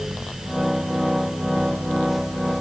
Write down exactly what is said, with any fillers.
(no speech)